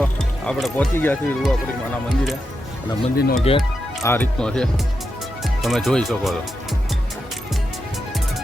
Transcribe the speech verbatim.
આપણે પહોંચી ગયા છીએ રૂવાપુરી માના મંદિરે અને મંદિરનો ગેટ આ રીતનો છે, તમે જોઈ શકો છો.